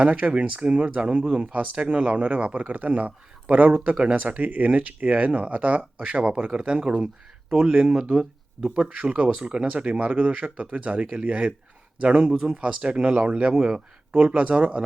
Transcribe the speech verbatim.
वाहनाच्या विंडस्क्रीनवर जाणून बुजून फास्टॅग न लावणाऱ्या वापरकर्त्यांना परावृत्त करण्यासाठी एन एच ए आयनं आता अशा वापरकर्त्यांकडून टोल लेनमधून दुप्पट शुल्क वसूल करण्यासाठी मार्गदर्शक तत्त्वे जारी केली आहेत. जाणून बुजून फास्टॅग न लावल्यामुळे टोल प्लाझावर